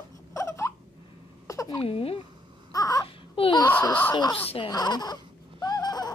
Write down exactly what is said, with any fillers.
Mm. Oh, this is so sad.